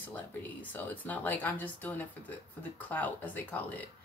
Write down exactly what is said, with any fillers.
celebrity, so it's not like I'm just doing it for the for the clout, as they call it.